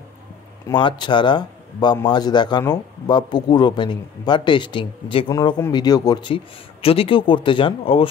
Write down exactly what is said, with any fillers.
মাছ ছাড়া বা মাছ দেখানো বা পুকুর ওপেনিং বা টেস্টিং যে কোনো রকম ভিডিও করছি। যদি কেউ করতে চান অবশ্যই